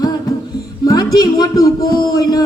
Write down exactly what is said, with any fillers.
માથી મોટું કોઈ ન